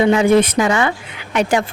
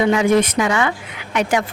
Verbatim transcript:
ఉన్నారు చూసినారా. అయితే